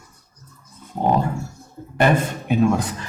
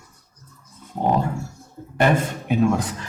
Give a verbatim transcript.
और F inverse.